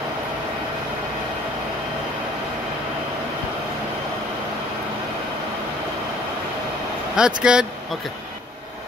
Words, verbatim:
That's good. Okay.